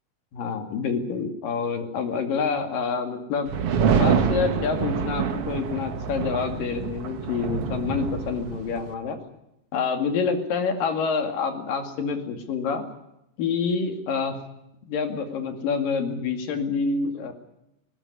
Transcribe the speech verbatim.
हाँ बिल्कुल। और अब अगला अ, मतलब आपसे यार क्या पूछना, आप तो इतना अच्छा जवाब दे रहे हैं कि मतलब मन प्रसन्न हो गया हमारा। अ, मुझे लगता है अब अ, आप आपसे मैं पूछूंगा कि अ, जब अ, मतलब विभीषण जी